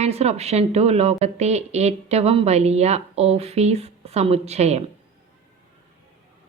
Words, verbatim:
Answer option to, ലോകത്തെ ഏറ്റവും വലിയ ഓഫീസ് സമുച്ചയം.